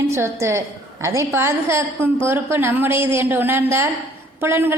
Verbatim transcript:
சொத்து, அதை பாதுகாக்கும் பொறுப்பு நம்முடையது என்று உணர்ந்தால் புலன்கள்